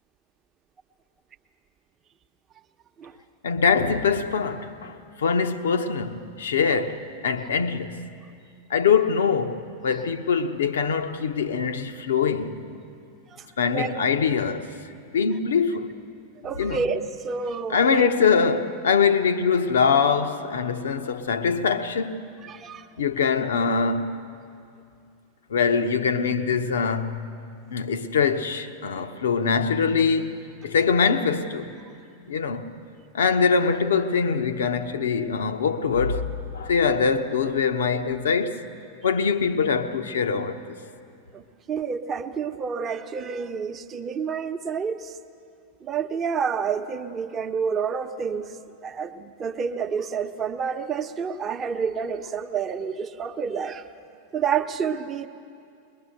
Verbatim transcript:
And that's the best part. Fun is personal, shared, and endless. I don't know why people they cannot keep the energy flowing, expanding ideas, being playful. You Okay, know, so I mean it's a. I mean it includes laughs and a sense of satisfaction. You can uh, well you can make this uh, mm, stretch uh, flow naturally. It's like a manifesto, you know, and there are multiple things we can actually uh, work towards. So yeah, that's, those were my insights. What do you people have to share about this? okay, thank you for actually stealing my insights. But yeah, I think we can do a lot of things. Uh, The thing that you said, fun manifesto, I had written it somewhere and you just copied that. So that should be